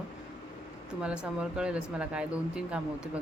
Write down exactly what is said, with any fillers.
तुम्हाला समोर कळेलच मला काय दोन तीन कामं होते बघ.